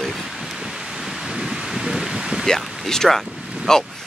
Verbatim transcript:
Yeah, he's trying. Oh,